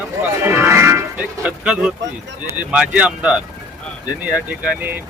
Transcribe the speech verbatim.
एक खदखद होती जे जे माजी आमदार ज्यांनी या ठिकाणी